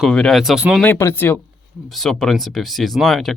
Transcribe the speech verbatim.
ковиряється основний приціл. Все, в принципі, всі знають, як